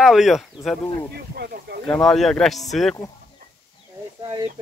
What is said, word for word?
Ali, ó, Zé do canal aí, Agreste Seco. É isso aí,